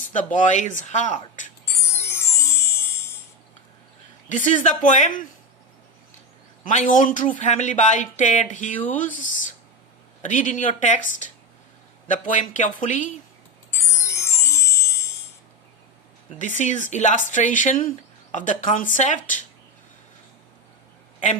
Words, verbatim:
the boy's heart. This is the poem My Own True Family by Ted Hughes. Read in your text the poem carefully. This is illustration of the concept